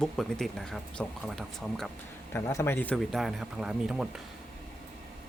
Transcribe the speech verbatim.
บุ๊กเปิดไม่ติดนะครับส่งเข้ามาทักซ้อมกับแต่ละสมัยทีเซอร์วิสได้นะครับทางร้านมีทั้งหมด